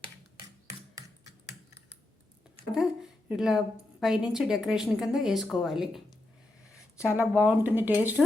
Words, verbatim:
తర్వాత ఇట్లా పైనుంచి డెకరేషన్ కింద వేసుకోవాలి. చాలా బాగుంటుంది టేస్ట్.